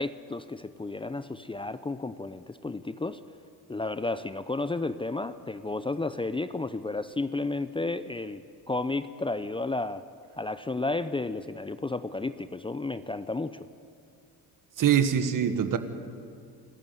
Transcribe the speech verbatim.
aspectos que se pudieran asociar con componentes políticos, la verdad, si no conoces del tema, te gozas la serie como si fuera simplemente el cómic traído a la, al action live del escenario posapocalíptico. Eso me encanta mucho. Sí, sí, sí, total.